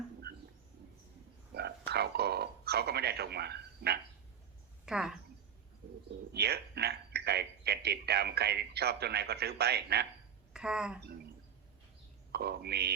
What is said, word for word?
เขาก็เขาก็ไม่ได้ส่งมานะค่ะเยอะนะใครจะติดตามใครชอบตัวไหนก็ซื้อไปนะค่ะก็มี